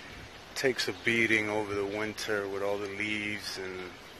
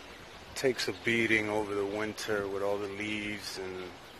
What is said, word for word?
takes a beating over the winter with all the leaves and